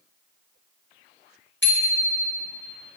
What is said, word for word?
(no speech)